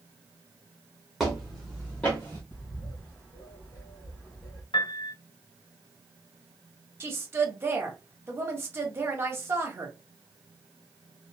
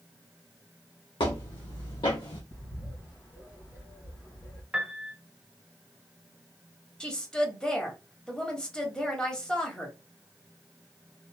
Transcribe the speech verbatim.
She stood there. The woman stood there and I saw her.